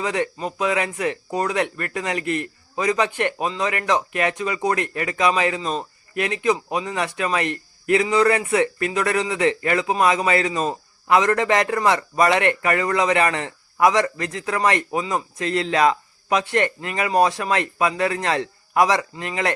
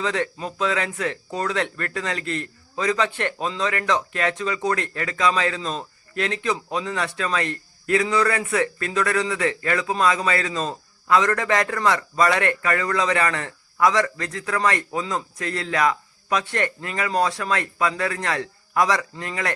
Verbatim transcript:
ഇരുപത് മുപ്പത് റൺസ് കൂടുതൽ വിട്ടു നൽകി. ഒരു പക്ഷേ ഒന്നോ രണ്ടോ ക്യാച്ചുകൾ കൂടി എടുക്കാമായിരുന്നു. എനിക്കും ഒന്ന് നഷ്ടമായി. ഇരുന്നൂറ് റൺസ് പിന്തുടരുന്നത് എളുപ്പമാകുമായിരുന്നു. അവരുടെ ബാറ്റർമാർ വളരെ കഴിവുള്ളവരാണ്. അവർ വിചിത്രമായി ഒന്നും ചെയ്യില്ല. പക്ഷേ നിങ്ങൾ മോശമായി പന്തെറിഞ്ഞാൽ അവർ നിങ്ങളെ